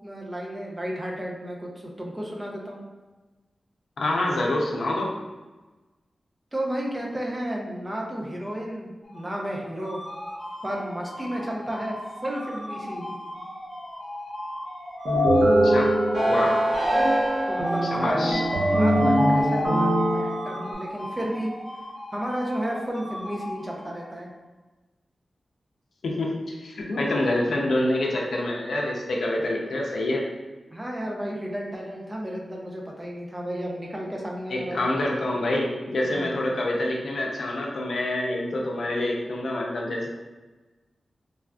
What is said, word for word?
लाइनें light hearted मैं कुछ तुमको सुना देता हूँ। हाँ हाँ, जरूर सुनाओ तो। तो भाई कहते हैं ना तू हीरोइन ना मैं हीरो, पर मस्ती में चलता है फुल फिल्मी सीन। अच्छा। वाह। तो मतलब शाबाश। ना ना तो एक्ट्रेस है ना मैं एक्टर हूँ, लेकिन फिर भी हमारा जो है फुल फिल्मी सीन चलता रहता है। भाई तुम गर्लफ्रेंड ढूंढने के चक्कर में हो यार, इस पे कविता लिख रहे हो, सही है। हाँ यार भाई, हिडन टैलेंट था मेरे अंदर, मुझे पता ही नहीं था भाई, अब निकल के सामने आ एक रहा है। काम करता हूँ भाई, जैसे मैं हाँ। थोड़ा कविता लिखने में अच्छा हूँ ना, तो मैं एक दो तुम्हारे लिए लिख दूंगा, मतलब जैसे